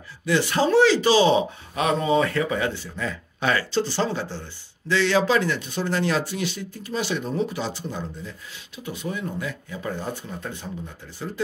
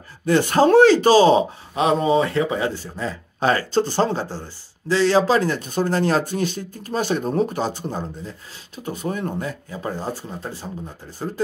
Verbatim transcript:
で、寒いと、あの、やっぱ嫌ですよね。はい。ちょっと寒かったです。で、やっぱりね、それなりに厚着していってきましたけど、動くと暑くなるんでね、ちょっとそういうのね、やっぱり暑くなったり寒くなったりするって